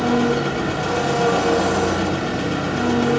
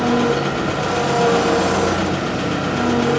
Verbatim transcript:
(no speech)